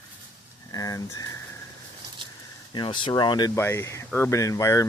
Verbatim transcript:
and you know, surrounded by urban environment.